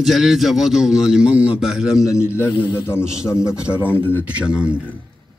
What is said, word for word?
Cəlil Cavadovla, İmanla, Bəhrəmlə, illərlə və danışlarında qutarandı, tükənandı.